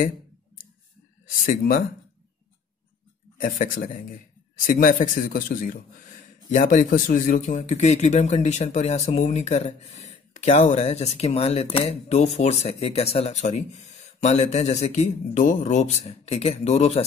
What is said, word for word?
Sigma F x लगाएंगे, sigma F x is equal to zero. यहां पर equal to zero क्यों है? क्योंकि इक्विलिब्रियम कंडीशन पर यहां से मूव नहीं कर रहा है। क्या हो रहा है, जैसे कि मान लेते हैं दो फोर्स है, एक ऐसा सॉरी मान लेते हैं जैसे कि दो रोप्स हैं, ठीक है, दो रोप्स